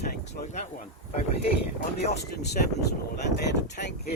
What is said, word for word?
tanks like that one over here on the Austin sevens and all that. They had a tank here.